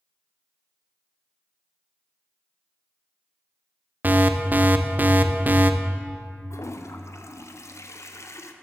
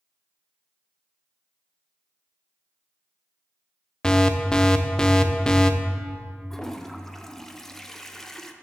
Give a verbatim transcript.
(no speech)